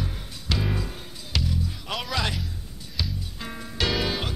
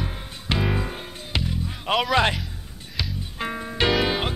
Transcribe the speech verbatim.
All right.